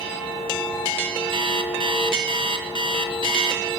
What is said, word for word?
(no speech)